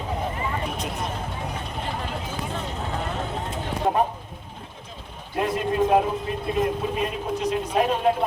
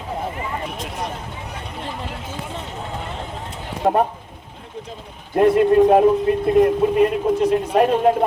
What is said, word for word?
JCB గారు పూర్తి పూర్తి వెనక్కి వచ్చేసేయండి సైడ్